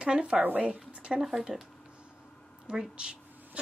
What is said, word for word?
kind of far away. It's kind of hard to reach.